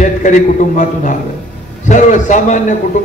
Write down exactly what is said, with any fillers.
शेतकरी कुटुंबातून आलं, सर्वसामान्य कुटुंब